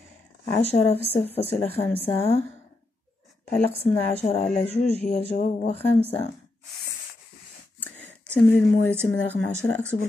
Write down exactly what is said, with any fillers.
عشرة في صفر فاصلة خمسة، بحال قسمنا عشرة على جوج هي الجواب هو خمسة. التمرين الموالي تمرين رقم عشرة، اكتب